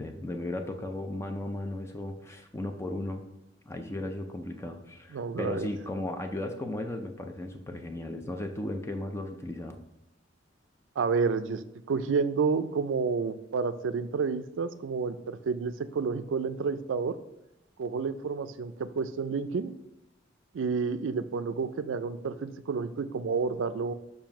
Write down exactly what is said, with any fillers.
donde me hubiera tocado mano a mano eso, uno por uno, ahí sí hubiera sido complicado. No, Pero sí, gracias. como ayudas como esas me parecen súper geniales. No sé tú en qué más lo has utilizado. A ver, yo estoy cogiendo como para hacer entrevistas, como el perfil psicológico del entrevistador, cojo la información que ha puesto en LinkedIn y, y le pongo que me haga un perfil psicológico y cómo abordarlo